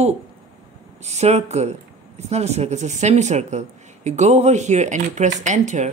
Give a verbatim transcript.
circle. It's not a circle, it's a semicircle. You go over here and you press enter.